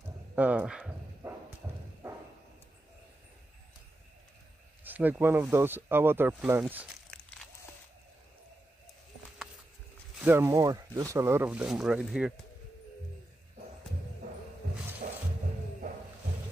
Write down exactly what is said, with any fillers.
uh, it's like one of those avatar plants. There are more. There's a lot of them right here.